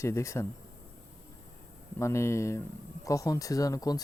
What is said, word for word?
দেখছেন মানে কখন সিজন কোন